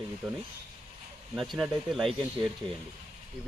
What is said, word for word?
వీడియోని నచ్చినట్టయితే like and share చేయండి.